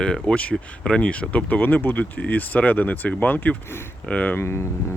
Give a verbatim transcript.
очі раніше. Тобто вони будуть із середини цих банків